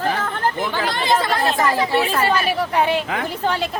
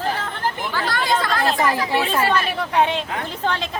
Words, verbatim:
police वाले को कह रहे पुलिस वाले